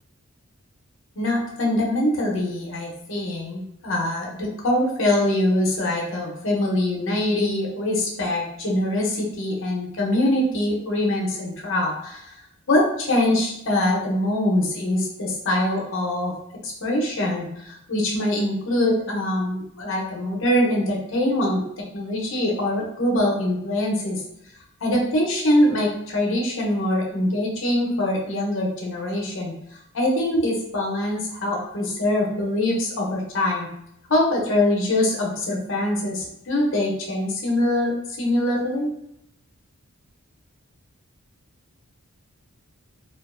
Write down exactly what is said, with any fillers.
Not fundamentally, I think. Uh, the core values like uh, family unity, respect, generosity, and community remain central. What changed uh, the most is the style of expression, which may include um, like a modern entertainment, technology, or global influences. Adaptation make tradition more engaging for younger generation. I think this balance help preserve beliefs over time. How about religious observances? Do they change similar, similarly?